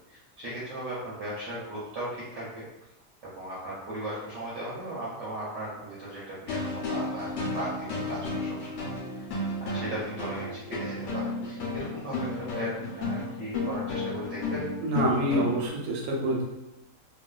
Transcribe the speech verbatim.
সেক্ষেত্রে হবে আপনার ব্যবসার গ্রোথটাও ঠিক থাকবে এবং আপনার পরিবারকে সময় দেওয়া হবে এবং আপ এবং আপনার ভিতরে যেটা বিষণ্ণতা বা ক্লান্তিবোধ আসলে সবসময় আ সেটা কিন্তু অনেকাংশে কেটে যেতে পারে। এরকমভাবে একটা প্ল্যান আ কি করার চেষ্টা করে দেখবেন? না, আমি অবশ্যই চেষ্টা করে